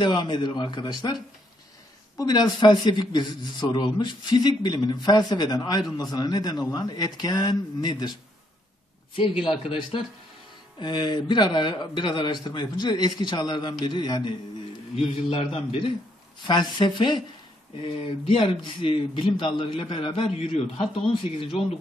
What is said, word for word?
Devam edelim arkadaşlar. Bu biraz felsefik bir soru olmuş. Fizik biliminin felsefeden ayrılmasına neden olan etken nedir? Sevgili arkadaşlar, bir ara, biraz araştırma yapınca eski çağlardan beri, yani yüzyıllardan beri felsefe diğer bilim dallarıyla beraber yürüyordu. Hatta on sekizinci on dokuzuncu